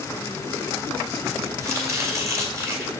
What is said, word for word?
(no speech)